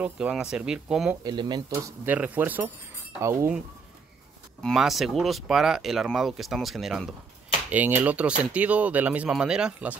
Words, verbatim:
que van a servir como elementos de refuerzo aún más seguros para el armado que estamos generando. En el otro sentido, de la misma manera, las